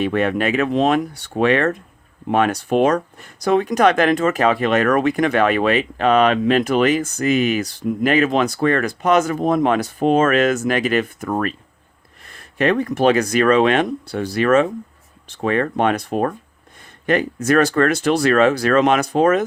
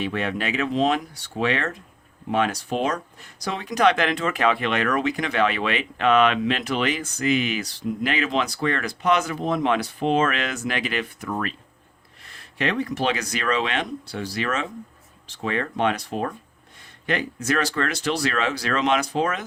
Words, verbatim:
We have negative one squared minus four. So we can type that into our calculator, or we can evaluate uh, mentally. Let's see, negative one squared is positive one, minus four is negative three. Okay, we can plug a zero in. So zero squared minus four. Okay, zero squared is still zero. zero minus four is